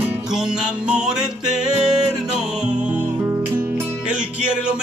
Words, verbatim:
con amor eterno. Él quiere lo mejor.